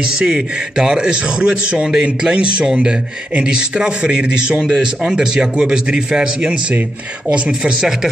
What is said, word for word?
Hy sê, daar is groot sonde en klein sonde, en die straf vir hierdie sonde is anders. Jakobus drie vers een sê, ons moet versigtig